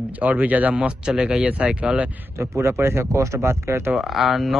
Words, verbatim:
और भी ज़्यादा मस्त चलेगा ये साइकिल। तो पूरा पूरा इसका कॉस्ट बात करें तो नौ